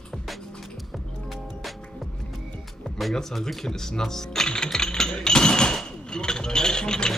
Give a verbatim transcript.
Mein ganzer Rücken ist nass.